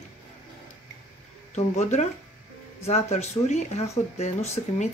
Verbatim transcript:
توم بودرة، زعتر سوري، هاخد نص كمية